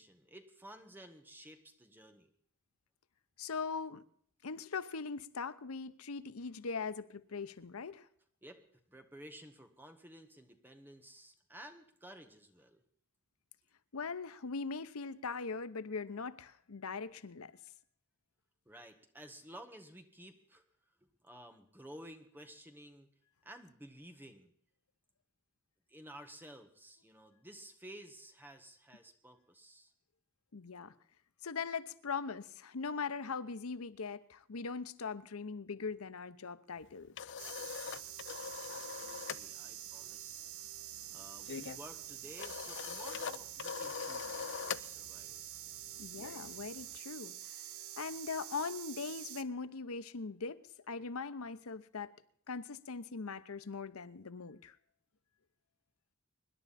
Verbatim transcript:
It funds and shapes the journey. So instead of feeling stuck, we treat each day as a preparation, right? Yep, preparation for confidence, independence, and courage as well. Well, we may feel tired, but we are not directionless. Right. As long as we keep um, growing, questioning, and believing in ourselves, you know, this phase has has purpose. Yeah. So then let's promise no matter how busy we get, we don't stop dreaming bigger than our job titles. Absolutely, I promise. Uh, So you we can. work today, so tomorrow we can choose to survive. Yeah, very true. And uh, on days when motivation dips, I remind myself that consistency matters more than the mood.